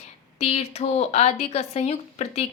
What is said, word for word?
तीर्थों आदि का संयुक्त प्रतीक